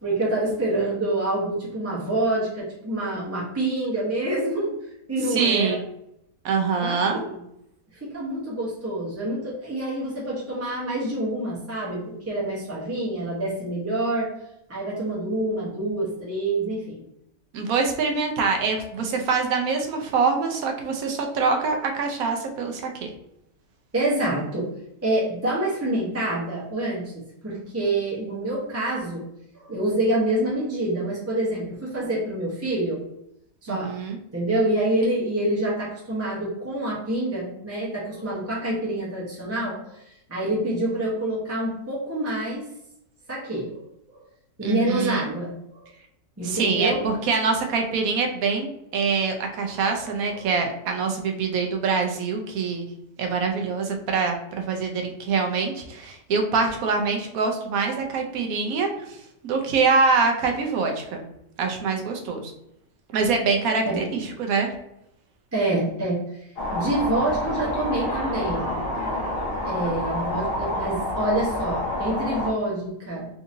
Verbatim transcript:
Porque eu estava esperando algo tipo uma vodka, tipo uma, uma pinga mesmo, e não é. Sim. Aham. Fica muito gostoso. É muito... E aí você pode tomar mais de uma, sabe? Porque ela é mais suavinha, ela desce melhor. Aí vai tomando uma, duas, três, enfim. Vou experimentar. É, você faz da mesma forma, só que você só troca a cachaça pelo saquê. Exato. É, dá uma experimentada antes, porque no meu caso, eu usei a mesma medida, mas, por exemplo, fui fazer para o meu filho, só, Uhum. entendeu? E aí ele, e ele já está acostumado com a pinga, né? Está acostumado com a caipirinha tradicional. Aí ele pediu para eu colocar um pouco mais saquê e menos Uhum. água, Sim, é entendeu? porque a nossa caipirinha é bem é, a cachaça, né? Que é a nossa bebida aí do Brasil, que é maravilhosa para para fazer drink realmente. Eu particularmente gosto mais da caipirinha do que a caipivótica. Acho mais gostoso. Mas é bem É, característico, né? é, é. De vodka eu já tomei também. É, vodka, mas olha só, entre vodka